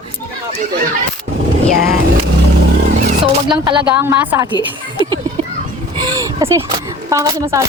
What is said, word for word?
Yan. So, wag lang talaga ang masagi. Kasi, baka kasi masabi